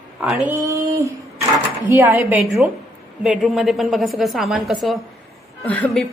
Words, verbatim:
आणि ही आहे बेडरूम. बेडरूममध्ये पण बघा सगळं सामान कसं मी